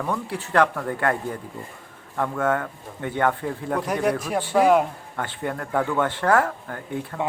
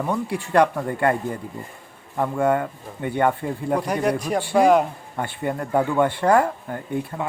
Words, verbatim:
এমন কিছুটা আপনাদেরকে আইডিয়া দিব। আমরা এই যে আফিয়া ভিলা থেকে বের হচ্ছি, আশফিয়ানের দাদু বাসা এইখানে।